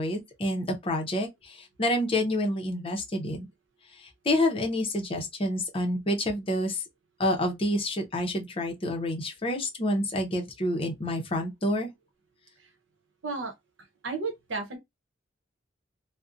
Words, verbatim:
with in a project that I'm genuinely invested in. Do you have any suggestions on which of those uh, of these should I should try to arrange first once I get through in my front door? Well, I would definitely